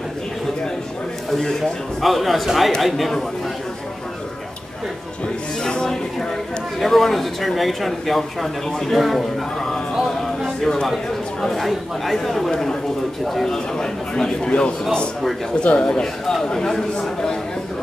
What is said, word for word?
Are you a cat? Oh, no, so I, I never wanted to turn Megatron. Never wanted to turn Megatron into Galvatron, never wanted to turn uh, there were a lot of things. I, I thought it would have been cool though to do like wheels where Galvatron. That's alright, I got it.